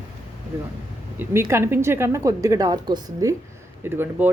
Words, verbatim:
ఇదిగోండి మీకు కనిపించే కన్నా కొద్దిగా డార్క్ వస్తుంది. ఇదిగోండి బోర్డర్